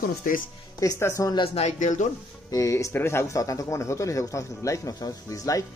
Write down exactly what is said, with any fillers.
con ustedes. Estas son las Nike Deldon. Eh, espero les haya gustado tanto como a nosotros. Les haya gustado su like, no su dislike.